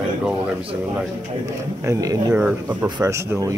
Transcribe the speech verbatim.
I go every single night. And, and you're a professional.